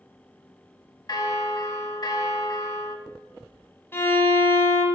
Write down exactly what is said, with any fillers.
(no speech)